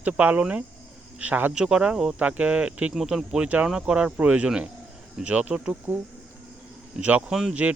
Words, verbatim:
পালনে সাহায্য করা ও তাকে ঠিক মতন পরিচালনা করার প্রয়োজনে যতটুকু যখন যে